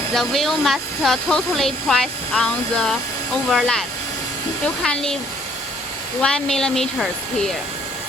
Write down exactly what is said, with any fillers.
The wheel must totally press on the overlap. You can leave one millimeter here.